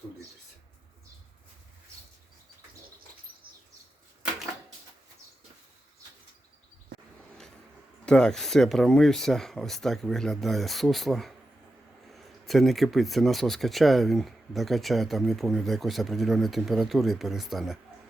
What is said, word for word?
студитися. Так, все, промився. Ось так виглядає сусло. Це не кипить, це насос качає, він докачає, там не пам'ятаю, до якоїсь определеної температури і перестане